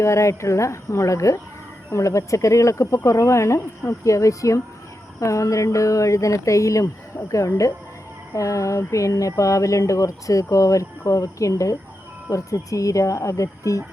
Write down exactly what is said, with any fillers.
ായിട്ടുള്ള മുളക്. നമ്മൾ പച്ചക്കറികളൊക്കെ ഇപ്പോൾ കുറവാണ്. അത്യാവശ്യം ഒന്ന് രണ്ട് വഴുതന തൈയിലും ഒക്കെ ഉണ്ട്. പിന്നെ പാവലുണ്ട്, കുറച്ച് കോവൽ കോവയ്ക്കുണ്ട്, കുറച്ച് ചീര, അകത്തി,